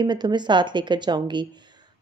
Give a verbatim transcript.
मैं तुम्हें साथ लेकर जाऊंगी।